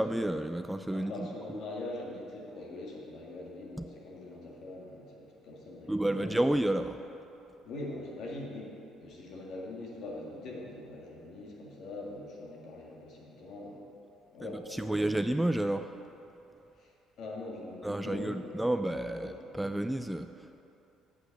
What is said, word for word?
Mais euh, les vacances à Venise. Préparation d'un mariage avec, tu sais, pour rigoler sur les mariages, oui, bon, c'est quand je demande ta femme, c'est un truc comme ça, Oui, bah, elle va dire oui alors. oui, bon, j'imagine, oui. Mais si je l'emmène à Venise, tu vois, elle va noter, donc il voyage à Venise, comme ça, bon, je leur ai parlé il y a pas si longtemps. Eh bah, Voilà. petit voyage à Limoges alors. Ah non, je Non, je rigole. Non, bah, pas à Venise.